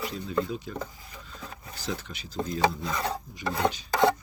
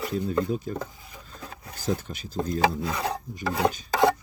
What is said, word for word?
przyjemny widok, jak setka się tu wije na dnie. Już widać